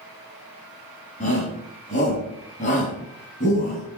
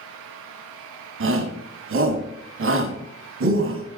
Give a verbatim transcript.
(no speech)